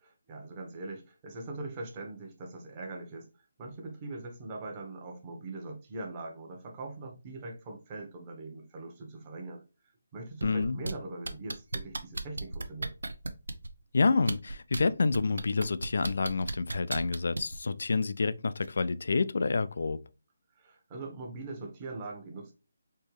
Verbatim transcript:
Ja, also ganz ehrlich, es ist natürlich verständlich, dass das ärgerlich ist. Manche Betriebe setzen dabei dann auf mobile Sortieranlagen oder verkaufen auch direkt vom Feld, um dann eben Verluste zu verringern. Möchtest du vielleicht Mhm. mehr darüber wissen, wie jetzt wirklich diese Technik funktioniert? Ja, wie werden denn so mobile Sortieranlagen auf dem Feld eingesetzt? Sortieren sie direkt nach der Qualität oder eher grob? Also mobile Sortieranlagen, die nutzen